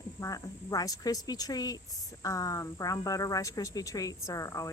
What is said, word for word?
My Rice Krispie treats, um, brown butter Rice Krispie treats are always